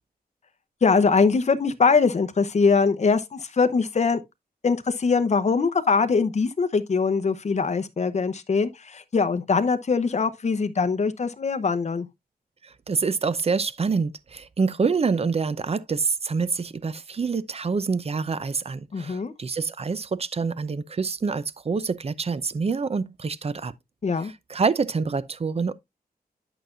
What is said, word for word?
Ja, also eigentlich würde mich beides interessieren. Erstens würde mich sehr interessieren, warum gerade in diesen Regionen so viele Eisberge entstehen. Ja, und dann natürlich auch, wie sie dann durch das Meer wandern. Das ist auch sehr spannend. In Grönland und der Antarktis sammelt sich über viele tausend Jahre Eis an. Mhm. Dieses Eis rutscht dann an den Küsten als große Gletscher ins Meer und bricht dort ab. Ja. Kalte Temperaturen